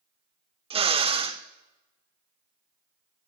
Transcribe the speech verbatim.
(no speech)